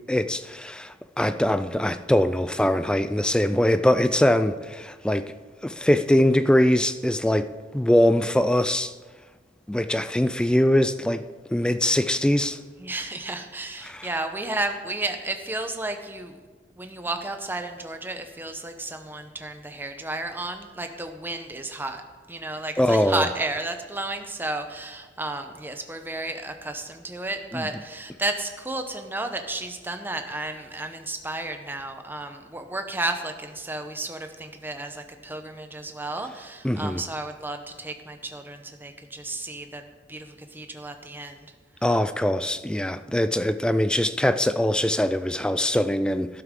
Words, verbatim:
It's I, I'm, I don't know Fahrenheit in the same way, but it's um like fifteen degrees is like warm for us, which I think for you is like mid sixties. Yeah, yeah, yeah. We have we. It feels like you when you walk outside in Georgia, it feels like someone turned the hair dryer on. Like the wind is hot, you know, like it's like hot Oh, air that's blowing. So, um, yes, we're very accustomed to it. But that's cool to know that she's done that. I'm I'm inspired now. Um, we're, we're Catholic, and so we sort of think of it as like a pilgrimage as well. Um, so I would love to take my children so they could just see the beautiful cathedral at the end. Oh, of course, yeah. It's, it, I mean, she's kept it. All she said it was how stunning and